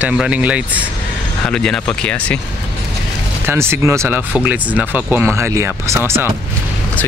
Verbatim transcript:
time running lights, halogen hapa kiasi. Turn signals alafu fog lights zinafaa kuwa mahali hapa. Sawa sawa. So